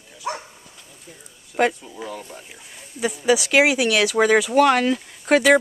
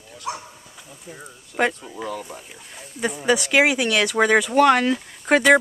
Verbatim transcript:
So but that's what we're all about here. The, the scary thing is, where there's one, could there